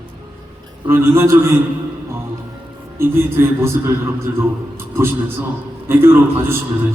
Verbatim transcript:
그런 인간적인 어, 인피니트의 모습을 여러분들도 보시면서 애교로 봐주시면